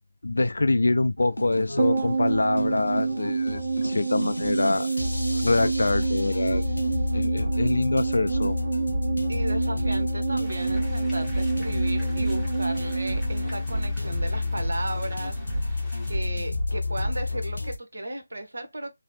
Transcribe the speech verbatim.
describir un poco eso con palabras, de, de- de cierta manera, redactar, ¿verdad? Es, es- es lindo hacer eso. Y desafiante también el sentarte a escribir y buscarle esa conexión de las palabras que, que puedan decir lo que tú quieres expresar, pero